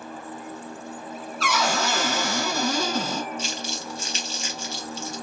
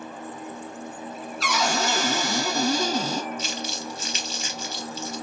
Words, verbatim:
(no speech)